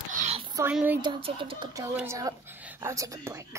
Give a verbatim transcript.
Finally done taking the controllers out. I'll take a break.